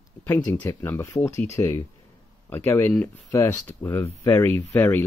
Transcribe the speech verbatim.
Painting tip number forty-two. I go in first with a very, very